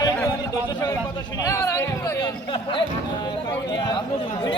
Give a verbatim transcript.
দর্শকের কথা শুনে